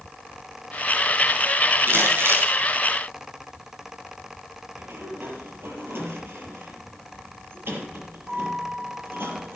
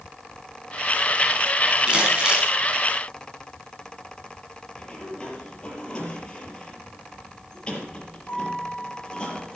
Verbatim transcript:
(no speech)